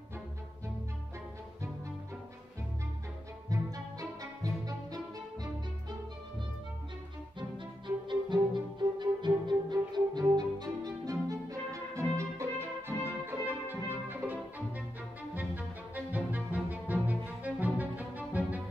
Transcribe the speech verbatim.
(no speech)